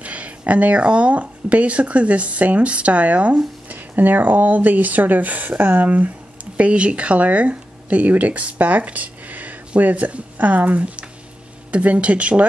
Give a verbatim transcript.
And they are all basically the same style, and they're all the sort of um, beigey color that you would expect with um, the vintage look.